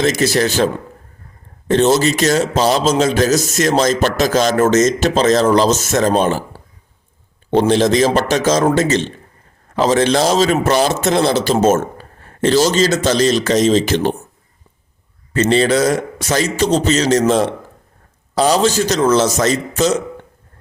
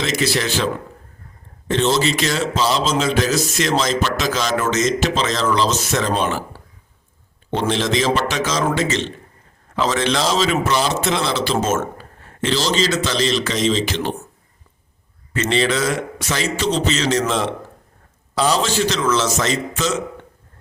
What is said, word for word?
യ്ക്ക് ശേഷം രോഗിക്ക് പാപങ്ങൾ രഹസ്യമായി പട്ടക്കാരനോട് ഏറ്റുപറയാനുള്ള അവസരമാണ്. ഒന്നിലധികം പട്ടക്കാർ ഉണ്ടെങ്കിൽ അവരെല്ലാവരും പ്രാർത്ഥന നടത്തുമ്പോൾ രോഗിയുടെ തലയിൽ കൈവയ്ക്കുന്നു. പിന്നീട് സൈത്ത് കുപ്പിയിൽ നിന്ന് ആവശ്യത്തിനുള്ള സൈത്ത്